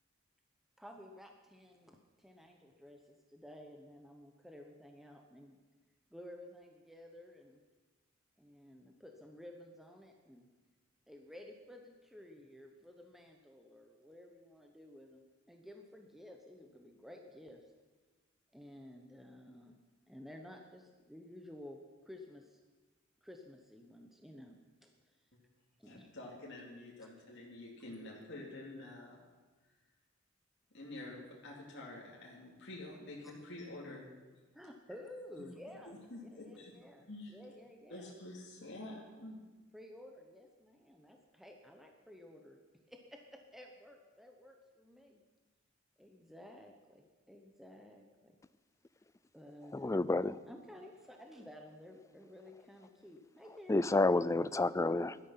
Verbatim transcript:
Probably about ten, ten angel dresses today, and then I'm gonna cut everything out and glue everything together and and put some ribbons on it, and they're ready for the tree or for the mantle or whatever you want to do with them, and give them for gifts. These are gonna be great gifts, and uh, and they're not just the usual Christmas Christmassy ones, you know. I'm talking underneath, I'm telling you, you can uh, put it in uh, in your avatar and pre they can pre-order. Oh, yeah. Yeah, yeah, yeah. Yeah, yeah, yeah. Yes, yeah. Pre-order, yes, ma'am. That's hey, I like pre-order. That works. That works for me. Exactly. Exactly. Uh, Hello, everybody. I'm kind of excited about them. They're, they're really kind of cute. Hey, hey, sorry I wasn't able to talk earlier.